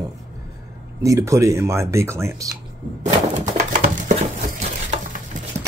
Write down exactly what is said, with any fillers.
Need to put it in my big clamps.